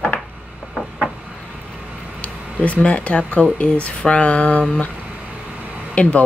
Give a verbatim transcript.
This matte top coat is from En Vogue.